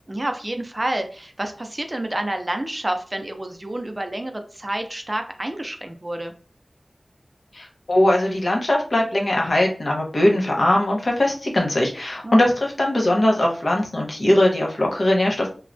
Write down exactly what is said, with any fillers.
Ja, auf jeden Fall. Was passiert denn mit einer Landschaft, wenn Erosion über längere Zeit stark eingeschränkt wurde? Oh, also die Landschaft bleibt länger erhalten, aber Böden verarmen und verfestigen sich. Und das trifft dann besonders auf Pflanzen und Tiere, die auf lockere Nährstoffe